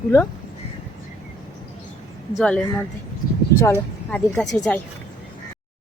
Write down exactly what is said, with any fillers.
গুলো জলের মধ্যে। চলো আদির কাছে যাই।